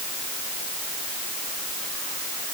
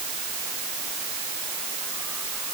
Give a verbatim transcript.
(no speech)